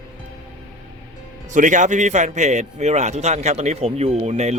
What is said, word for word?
สวัสดีครับพี่ๆแฟนเพจมิราทุกท่านครับตอนนี้ผมอยู่ใน